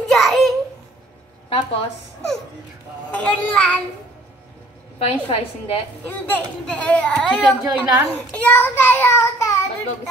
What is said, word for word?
Tapos? Ayun lang. French fries, hindi? Hindi, hindi. Chicken Joy lang? Ayoko na, ayoko na.